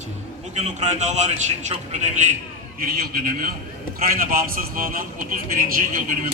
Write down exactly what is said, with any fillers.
Bugün Ukraynalılar için çok önemli bir yıl dönümü. Ukrayna bağımsızlığının otuz birinci yıl dönümü